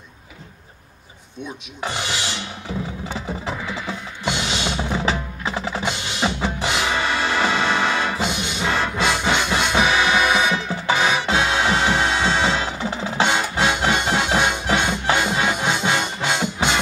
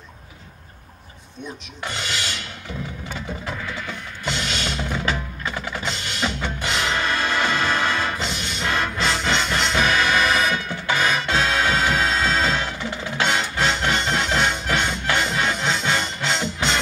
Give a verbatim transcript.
Fortune.